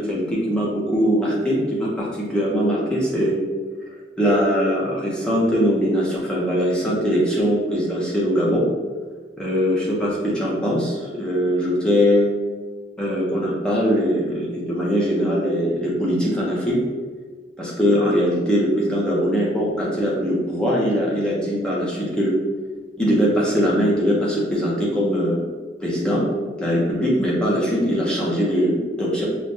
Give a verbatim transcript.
L'actualité qui m'a beaucoup marqué, qui m'a particulièrement marqué, c'est la récente nomination, enfin bah, la récente élection présidentielle au Gabon. Euh, je ne sais pas ce que tu en penses. Euh, je voudrais euh, qu'on en parle euh, de manière générale des, des politiques en Afrique. Parce qu'en réalité, le président gabonais, bon, quand il a pris le pouvoir, il a, il a dit par la suite qu'il devait passer la main, il ne devait pas se présenter comme euh, président de la République, mais par la suite, il a changé d'option.